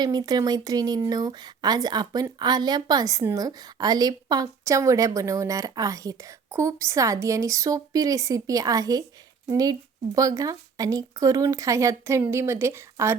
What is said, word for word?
मित्रमैत्रिणींनो, आज आपण आल्यापासनं आले पाकच्या वड्या बनवणार आहेत. खूप साधी आणि सोपी रेसिपी आहे. नीट बघा आणि करून खा. ह्या थंडीमध्ये